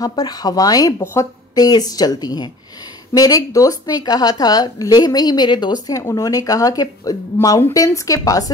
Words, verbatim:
यहाँ पर हवाएं बहुत तेज चलती हैं। मेरे एक दोस्त ने कहा था, लेह में ही मेरे दोस्त हैं, उन्होंने कहा कि माउंटेन्स के पास